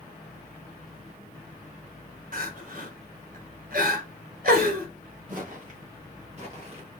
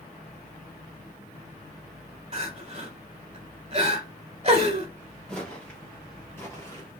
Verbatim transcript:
(no speech)